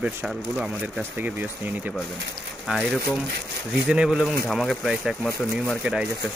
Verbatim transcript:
এর শালগুলো আমাদের কাছ থেকে ভিউয়ার্স নিয়ে নিতে পারবেন। আর এরকম রিজনেবল এবং ধামাকা প্রাইস একমাত্র নিউ মার্কেট আইজাস